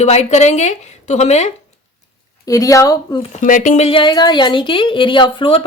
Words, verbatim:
divide करेंगे तो हमें एरिया ऑफ मैटिंग मिल जाएगा, यानी कि एरिया ऑफ फ्लोर